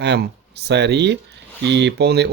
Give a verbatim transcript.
М серії і повний